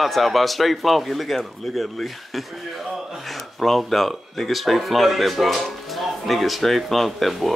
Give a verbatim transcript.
I'm talking about straight flunky. Look at him. Look at him. Look at him. Flunked out. Nigga straight flunked that boy. Nigga straight flunked that boy.